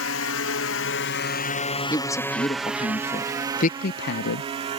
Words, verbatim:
It was a beautiful handprint, thickly padded,